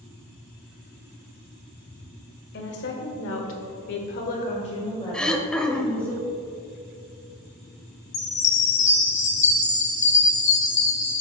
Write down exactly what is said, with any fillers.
In a second note, made public on June eleventh, music